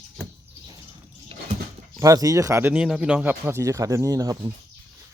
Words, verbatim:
ภาษีจะขาดเดือนนี้นะพี่น้องครับภาษีจะขาดเดือนนี้นะครับผม